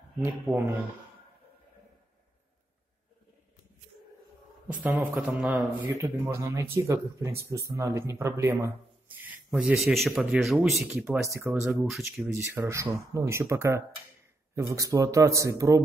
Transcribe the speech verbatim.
Не помню. Установка там на, в ютубе можно найти, как их в принципе устанавливать, не проблема. Вот здесь я еще подрежу усики и пластиковые заглушечки вот здесь хорошо. Ну, еще пока в эксплуатации пробую.